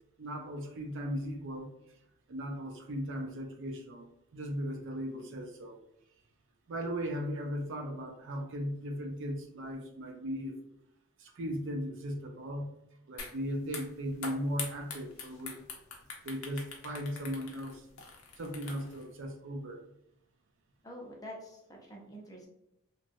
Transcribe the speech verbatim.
Not all screen time is equal, and not all screen time is educational, just because the label says so. By the way, have you ever thought about how kid, different kids' lives might be if screens didn't exist at all? Like, do you think they'd be more active, or would they just find someone else, something else to obsess over? Oh, that's such an interesting.